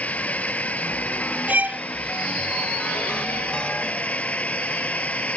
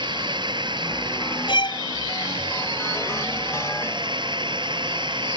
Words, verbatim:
(no speech)